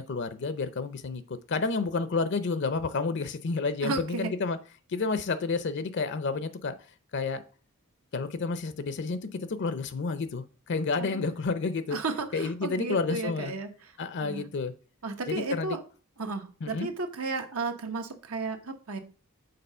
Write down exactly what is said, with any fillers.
keluarga biar kamu bisa ngikut. Kadang yang bukan keluarga juga nggak apa-apa, kamu dikasih tinggal aja, yang penting kan Oke. kita ma kita masih satu desa. Jadi kayak anggapannya tuh Kak, kayak kalau kita masih satu desa di sini tuh kita tuh keluarga semua gitu. Kayak nggak ada yang nggak keluarga gitu. Kayak ini Oh kita ini gitu keluarga ya Kak semua. ya? Heeh, Heeh. gitu. Wah tapi Jadi itu karena di heeh, tapi mhm? itu kayak, eee, termasuk kayak apa ya